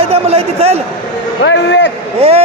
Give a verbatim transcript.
मला दिसेल विवेक